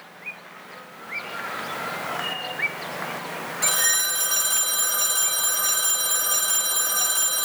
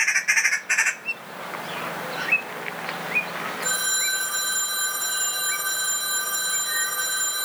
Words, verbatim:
(no speech)